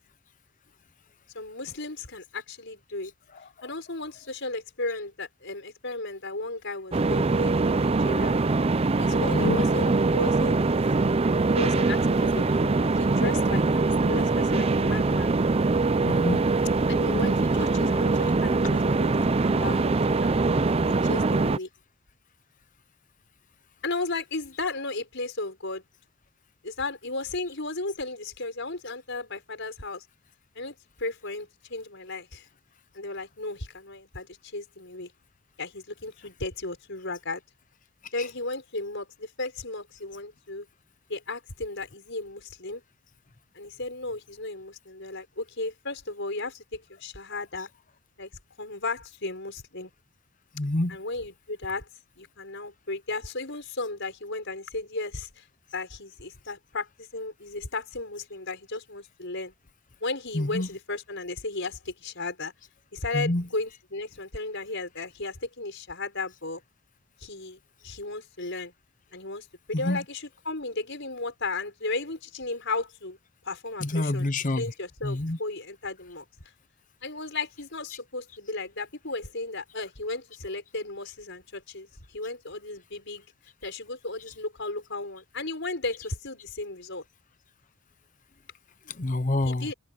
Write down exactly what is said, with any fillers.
Some Muslims can actually do it. And also one social experiment that um, experiment that one guy was doing in Nigeria is when he wasn't he wasn't um he wasn't asking for money. He dressed like a Muslim, especially like a black man, and he went to churches one to evangelize people to allow people to purchase their way. And I was like, is that not a place of God? Is that he was saying he was even telling the security, I want to enter my father's house. I need to pray for him to change my life. And they were like, no, he cannot enter. They chased him away. Yeah, he's looking too dirty or too ragged. Then he went to a mosque. The first mosque he went to, they asked him that is he a Muslim? And he said, no, he's not a Muslim. They're like, okay, first of all, you have to take your Shahada, like convert to a Muslim. Mm-hmm. And when you do that, you can now pray. There are so even some that he went and he said, yes, that he's a start practicing, he's a starting Muslim, that he just wants to learn. When he went to the first one and they say he has to take his Shahada, he started going to the next one, telling that he has that he has taken his Shahada, but he he wants to learn and he wants to pray. They were like, you should come in. They gave him water and they were even teaching him how to perform ablution, to cleanse yourself before you enter the mosque. And it was like he's not supposed to be like that. People were saying that uh, he went to selected mosques and churches. He went to all these big, big, that should go to all these local, local one. And he went there, it was still the same result. Oh, wow. He did.